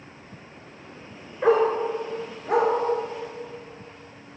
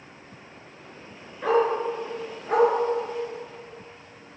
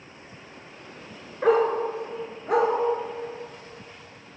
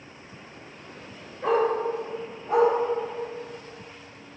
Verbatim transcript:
(no speech)